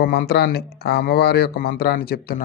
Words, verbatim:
ఒక మంత్రాన్ని, ఆ అమ్మవారి యొక్క మంత్రాన్ని చెప్తున్నాను.